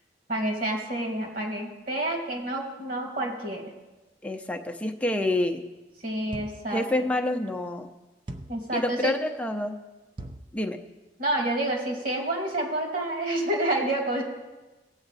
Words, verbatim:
para que sea seria, para que vea que no, no cualquiera. Exacto, así es que Sí, jefes exacto, malos no. Y lo exacto. peor de Sí, todo, dime. no, yo digo, si, si es bueno y se porta, sería cosa.